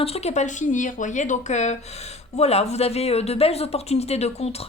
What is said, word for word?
un truc à pas le finir, vous voyez. Donc euh, voilà, vous avez de belles opportunités de contrat